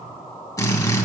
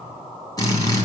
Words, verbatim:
(no speech)